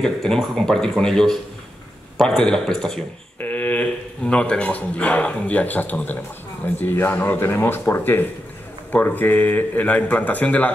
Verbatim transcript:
que tenemos que compartir con ellos parte de las prestaciones. Eh, no tenemos un día, un día exacto, no tenemos. Mentiría, no lo tenemos. ¿Por qué? Porque la implantación de la